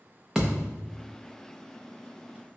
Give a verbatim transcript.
(no speech)